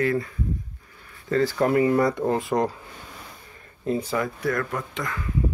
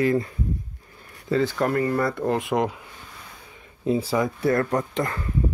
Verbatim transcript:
There is coming mat also inside there, but uh,